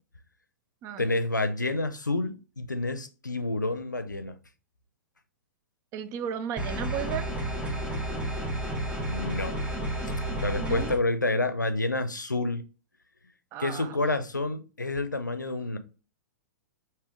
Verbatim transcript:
A ver, Tenés ballena azul y tenés tiburón ballena. ¿el tiburón ballena puede ser? No. La respuesta correcta era ballena azul, que su Ah, corazón es del tamaño de un